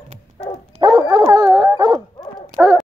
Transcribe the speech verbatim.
(no speech)